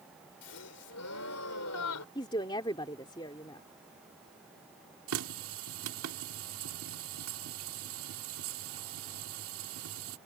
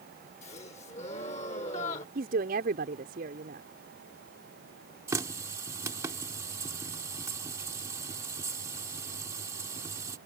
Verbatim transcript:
He's doing everybody this year, you know.